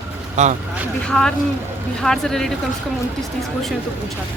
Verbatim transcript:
हाँ बिहार बिहार से रिलेटेड कम से कम उनतीस तीस क्वेश्चन तो पूछा था।